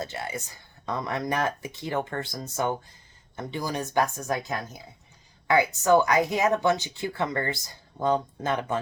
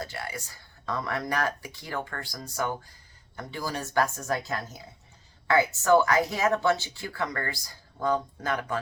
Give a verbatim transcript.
apologize. Um, I'm not the keto person, so I'm doing as best as I can here. All right, so I had a bunch of cucumbers. Well, not a bunch.